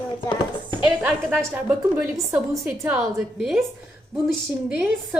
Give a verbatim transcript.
Evet arkadaşlar bakın böyle bir sabun seti aldık biz. Bunu şimdi